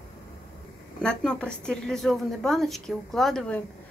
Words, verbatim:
На дно простерилизованной баночки укладываем